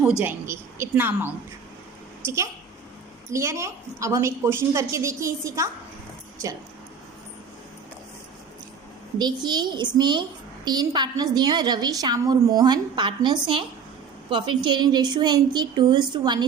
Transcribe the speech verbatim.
हो जाएंगे, इतना अमाउंट। ठीक है, क्लियर है। अब हम एक क्वेश्चन करके देखिए इसी का। चलो देखिए, इसमें तीन पार्टनर्स दिए हैं, रवि, श्याम और मोहन पार्टनर्स हैं। प्रॉफिट शेयरिंग रेशियो है इनकी टू इज टू वन